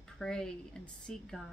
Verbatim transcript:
pray and seek God.